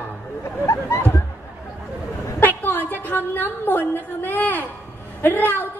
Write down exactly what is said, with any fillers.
แต่ก่อนจะทำน้ำมนต์นะคะแม่เรา